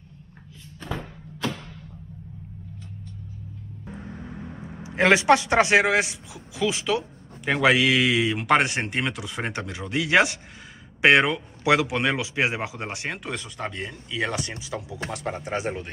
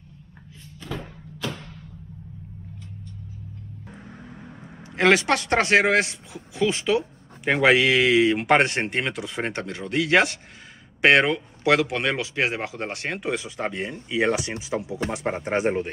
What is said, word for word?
El espacio trasero es justo. Tengo ahí un par de centímetros frente a mis rodillas, pero puedo poner los pies debajo del asiento, eso está bien, y el asiento está un poco más para atrás de lo de